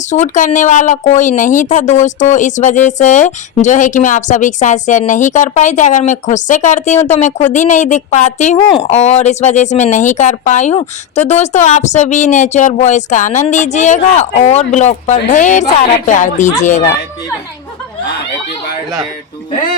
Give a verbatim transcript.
Shoot करने वाला कोई नहीं था दोस्तों, इस वजह से जो है कि मैं आप सभी के साथ शेयर नहीं कर पाई थी। अगर मैं खुद से करती हूँ तो मैं खुद ही नहीं दिख पाती हूँ और इस वजह से मैं नहीं कर पाई हूँ। तो दोस्तों आप सभी नेचुरल वॉइस का आनंद लीजिएगा और ब्लॉग पर ढेर सारा प्यार दीजिएगा।